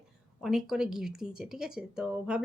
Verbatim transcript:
অনেক করে গিফট দিয়েছে। ঠিক আছে? তো ভাবলাম